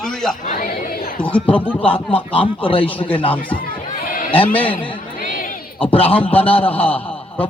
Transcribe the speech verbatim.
क्योंकि प्रभु का आत्मा काम कर रहा है यीशु के नाम से। आमीन। अब्राहम बना रहा,